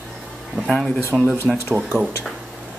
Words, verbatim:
Apparently this one lives next to a goat.